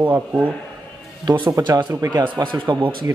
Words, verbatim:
वो आपको दो सौ पचास रुपये के आसपास उसका बॉक्स